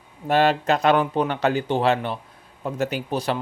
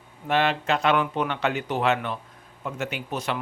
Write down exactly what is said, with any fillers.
nagkakaroon po ng kalituhan 'no, pagdating po sa